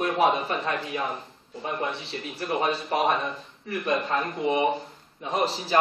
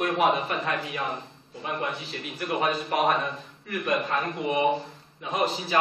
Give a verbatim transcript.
规划的泛太平洋伙伴关系协定，这个的话就是包含了日本、韩国，然后新加坡。